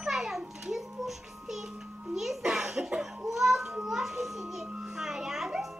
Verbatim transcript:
полянке избушка стоит, внизу у окошка сидит, а рядом